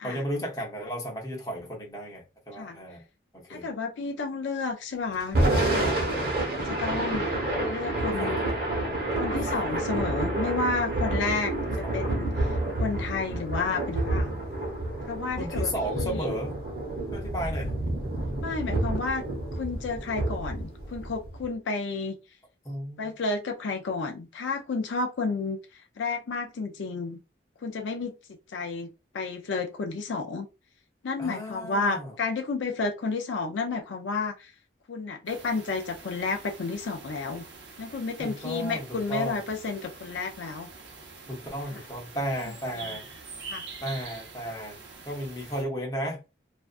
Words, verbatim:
เขายังไม่รู้จักกันนะเราสามารถที่จะถอยคนหนึ่งได้ไงใช่ป่ะค่ะอ่าโอเคถ้าเกิดว่าพี่ต้องเลือกใช่ป่ะคะจะต้องเลือกคนคนที่สองเสมอไม่ว่าคนแรกจะเป็นคนไทยหรือว่าเป็นฝรั่งเพราะว่าคนถ้าเกิดที่ว่าพี่สองเสมออธิบายหน่อยไม่หมายความว่าคุณเจอใครก่อนคุณคบคุณไปอ๋อไปเฟลิร์ตกับใครก่อนถ้าคุณชอบคนแรกมากจริงๆคุณจะไม่มีจิตใจไปเฟลิร์ตคนที่สองนั่นอ่หมายความว่าาการที่คุณไปเฟลิร์ตคนที่สองนั่นหมายความว่าคุณน่ะได้ปันใจจากคนแรกไปคนที่สองแล้วนั่นคุณไม่เต็ถูมกที่ต้องไม่คุณไม่ถูกต้อง ร้อยเปอร์เซ็นต์กับคนแรกแล้วถูกต้องถูกต้องแต่แต่ค่ะแต่แต่ก็มีมีข้อยกเว้นนะ